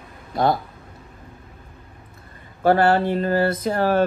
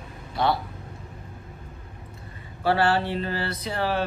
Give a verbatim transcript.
Đó. Còn à, nhìn